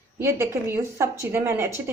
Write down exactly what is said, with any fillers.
ये देखे व्यूज, सब चीज़ें मैंने अच्छी